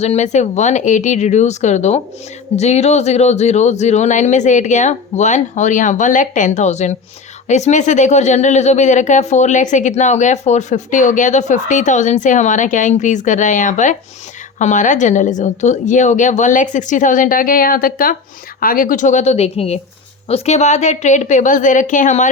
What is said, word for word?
इनमें से one eighty reduce कर दो, zero zero zero zero nine में से एट गया वन और यहाँ वन लैख टेन थाउजेंड। इसमें से देखो जनरल रिजर्व भी दे रखा है, फोर लैख से कितना हो गया, फोर फिफ्टी हो गया। तो फिफ्टी थाउजेंड से हमारा क्या इंक्रीज़ कर रहा है यहाँ पर हमारा जनरल रिजर्व। तो ये हो गया वन लैख सिक्सटी थाउजेंड आ गया यहाँ तक का। आगे कुछ होगा तो देखेंगे। उसके बाद है ट्रेड पेबल्स दे रखे हैं हमारे